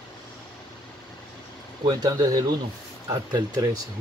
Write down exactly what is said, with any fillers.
Cuentan desde el uno hasta el trece.